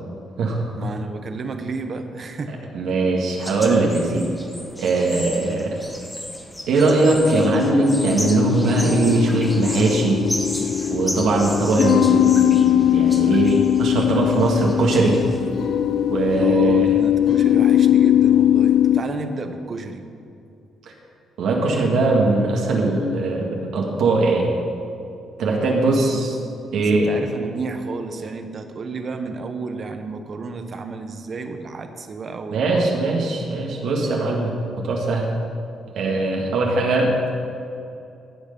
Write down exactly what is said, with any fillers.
ما انا بكلمك ليه بقى؟ ماشي، هقول لك يا سيدي. آه... ايه رأيك يا معلم تعمل لهم بقى ايه شوية محاشي؟ وطبعا طبق الكشري، يعني ايه اشهر طبق في مصر الكشري. و اه، ده الكشري وحشني جدا والله. طب تعالى نبدأ بالكشري. والله الكشري ده من اسهل ال- الاطباق يعني. انت محتاج بص بس انت ايه. عارف انا منيح خالص يعني، انت هتقول لي بقى من اول يعني المكرونة تتعمل ازاي والعدس بقى وال... ماشي ماشي ماشي، بص يا معلم الموضوع سهل. آه... اول حاجة